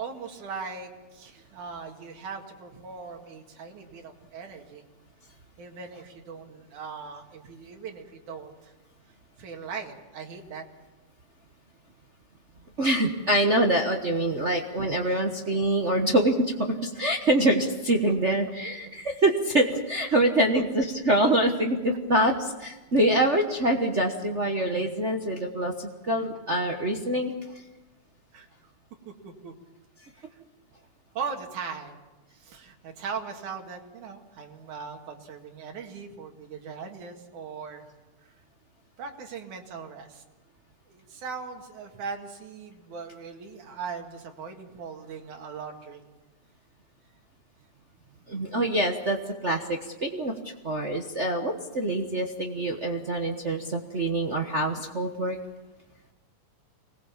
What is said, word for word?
almost like uh, you have to perform a tiny bit of energy, even if you don't, uh, if you, even if you don't feel like it. I hate that. I know that what you mean. Like when everyone's cleaning or doing chores and you're just sitting there, sit, pretending to scroll or think of thoughts. Do you ever try to justify your laziness with a philosophical uh, reasoning? All the time. I tell myself that you know I'm uh, conserving energy for bigger challenges or practicing mental rest. It sounds uh, fancy, but really, I'm just avoiding folding a laundry. Oh yes, that's a classic. Speaking of chores, uh, what's the laziest thing you've ever done in terms of cleaning or household work?